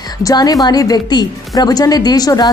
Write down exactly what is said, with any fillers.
जाने माने व्यक्ति प्रभुचंद ने देश और